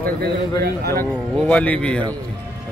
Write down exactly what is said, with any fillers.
वो वाली भी है आपकी।